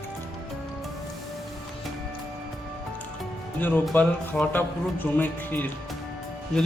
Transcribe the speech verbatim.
যে রোববারের খাওয়াটা পুরো জমে ক্ষীর।